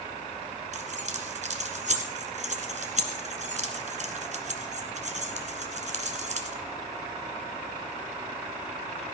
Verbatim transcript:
(no speech)